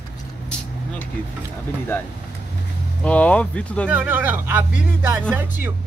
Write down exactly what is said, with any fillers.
Aqui, filho, habilidade. Ó, oh, Vitor da... Não, não, não, habilidade, certinho.